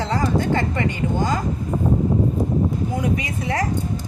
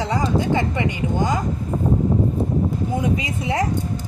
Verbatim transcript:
இதெல்லாம் வந்து கட் பண்ணிடுவோம். மூணு பீஸில்